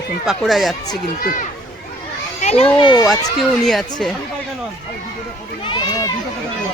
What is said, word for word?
পাকোড়া যাচ্ছে কিন্তু। ও আজকে উনি আছে।